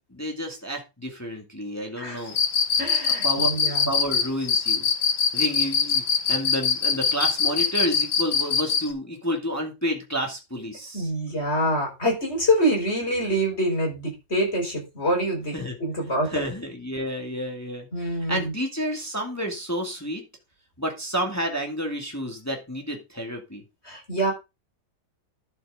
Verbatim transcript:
They just act differently. I don't know. A power Yeah. power ruins you. I think you, you- and then and the class monitor is equal was to equal to unpaid class police. Yeah, I think so. We really lived in a dictatorship. What do you think think about it? Yeah, yeah, yeah. And Mm. teachers, some were so sweet, but some had anger issues that needed therapy. Yeah,